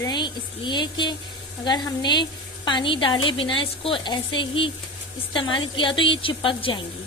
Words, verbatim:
इसलिए कि अगर हमने पानी डाले बिना इसको ऐसे ही इस्तेमाल किया तो ये चिपक जाएंगी।